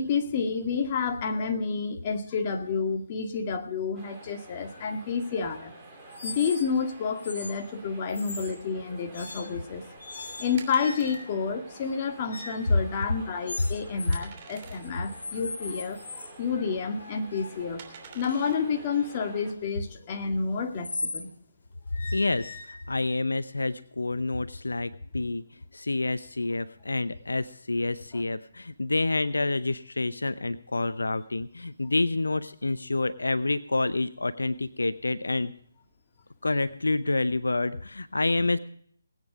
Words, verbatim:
If we see, we have M M E, S G W, P G W, H S S, and P C R F. These nodes work together to provide mobility and data services. In five G core, similar functions are done by A M F, S M F, U P F, U D M, and P C F. The model becomes service based and more flexible. Yes, I M S has core nodes like P, C S C F, and S C S C F. They handle registration and call routing. These nodes ensure every call is authenticated and correctly delivered. I M S